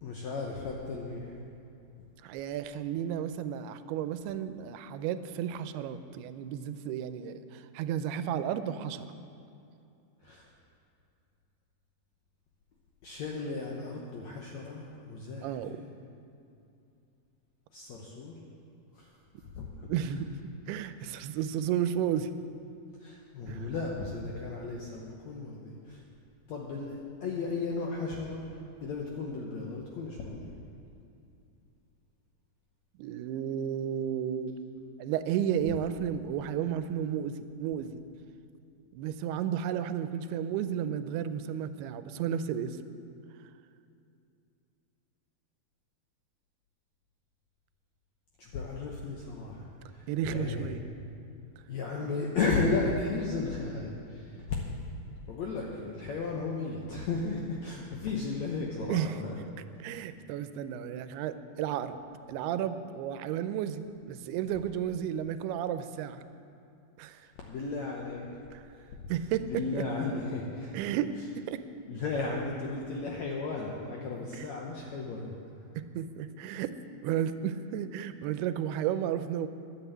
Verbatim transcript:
مش عارف التلميح. يعني خلينا مثلا احكمها مثلا حاجات في الحشرات، يعني بالذات يعني حاجه زاحفه على الارض وحشره. شامل على الأرض وحشرة اه. وزاحف. الصرصور. الصرصور مش موزي. وهو لا، بس إذا كان عليه سم بكون مؤذي. طب ال- أي أي نوع حشرة إذا بتكون بالبيضة بتكونش مؤذية. لا، هي هي معروف ان هو حيوان معروف انه مؤذي مؤذي، بس هو عنده حاله واحده ما يكونش فيها مؤذي لما يتغير المسمى بتاعه، بس هو نفس الاسم. شو بيعرفني صراحة. هي رخمه شويه. يعني يعني لا كثير زلخة. بقول لك الحيوان هو ميت. مفيش إلا هيك صراحة. طب استنى أقول لك ع- العقرب العقرب هو حيوان مؤذي، بس امتى ما يكونش مؤذي؟ لما يكون عقرب الساعه. بالله عليك. بالله عليك. لا يا عم، انت قلت لي حيوان. عقرب الساعة مش حيوان. ما قلت ما قلت لك هو حيوان معروف انه